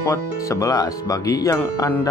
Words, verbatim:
Pot sebelas bagi yang Anda